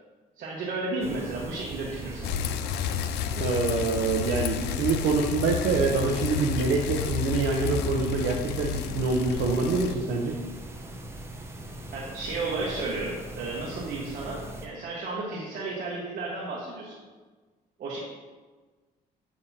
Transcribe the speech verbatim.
Sence de öyle değil mi mesela? Bu şekilde düşünürsen. Ee, yani üstünlük konusundaysa evet, ama şimdi bir gerekle kızının yan yana konusunda gerçekten üstün olduğunu savunabilir misin sence? Yani şey olarak söylüyorum. Ee, nasıl diyeyim sana? Yani sen şu anda fiziksel yeterliliklerden bahsediyorsun. O şey